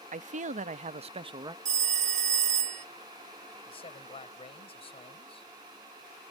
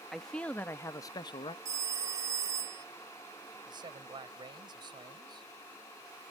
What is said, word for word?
I feel that I have a special right. The Seven Black Rains of Songs.